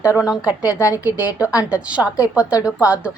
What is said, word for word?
రుణం కట్టేదానికి డేటు అంటది. షాక్ అయిపోతాడు పార్థు.